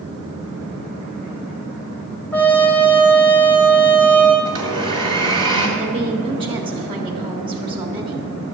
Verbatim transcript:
There may be a new chance of finding homes for so many.